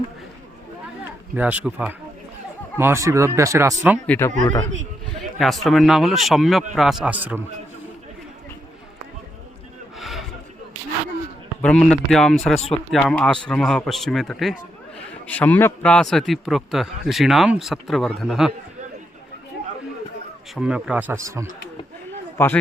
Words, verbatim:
ব্যাস গুফা, মহর্ষি বেদব্যাসের আশ্রম এটা পুরোটা। এই আশ্রমের নাম হলো সম্যকপ্রাস আশ্রম। ব্রহ্মনদ্যাম সরস্বত্যাম আশ্রম পশ্চিমে তটে सम्यप्रास इति प्रोक्त ऋषीणाम सत्रवर्धन। सम्यप्रास आश्रम पाशे